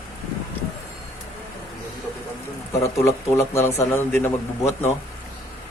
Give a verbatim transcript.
Para tulak-tulak na lang sana, hindi na magbubuhat, no?